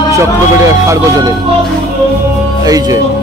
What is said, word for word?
চক্রবেড়ে সার্বজনীন এই যে